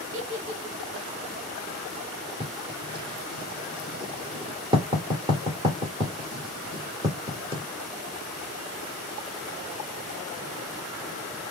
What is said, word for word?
(no speech)